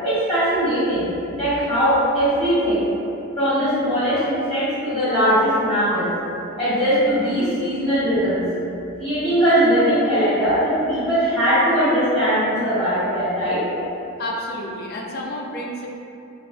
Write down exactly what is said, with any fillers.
It's fascinating, like how everything from the smallest insects to the largest mammals adjust to these seasonal rhythms, creating a living calendar that people had to understand to survive there, right? Absolutely. And summer brings